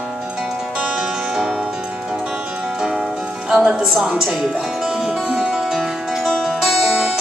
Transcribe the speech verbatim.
I'll let the song tell you about it.